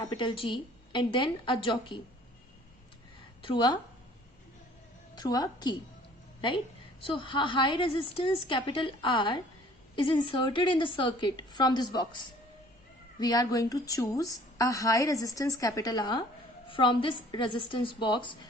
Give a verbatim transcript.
capital G, and then a jockey through a through a key, right? So high resistance capital R is inserted in the circuit from this box. We are going to choose a high resistance capital R from this resistance box